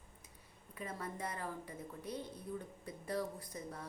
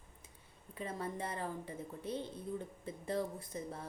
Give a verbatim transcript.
ఇక్కడ మందార ఉంటుంది ఒకటి, ఇది కూడా పెద్దగా పూస్తుంది బాగా.